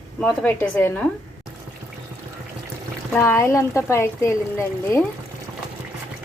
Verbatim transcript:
మూత పెట్టేసాను. ఇలా ఆయిల్ అంతా పైకి తేలిందండి.